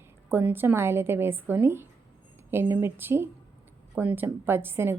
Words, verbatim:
కొంచెం ఆయిల్ అయితే వేసుకొని ఎండుమిర్చి, కొంచెం పచ్చిశనగ